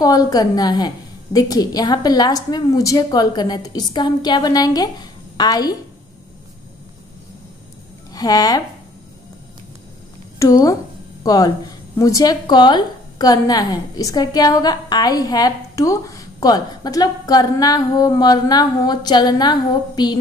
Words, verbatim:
Call करना है। देखिए यहाँ पे लास्ट में मुझे कॉल करना है, तो इसका हम क्या बनाएंगे, आई हैव टू कॉल, मुझे कॉल करना है। इसका क्या होगा, आई हैव टू कॉल, मतलब करना हो, मरना हो, चलना हो, पीना